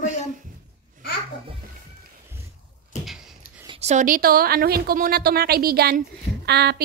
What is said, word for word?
So dito, anuhin ko muna to mga kaibigan. Uh,